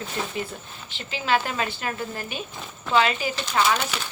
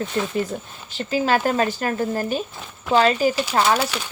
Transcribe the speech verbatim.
Fifty rupees. Shipping మాత్రం additional ఉంటుందండి. Quality అయితే చాలా సూపర్.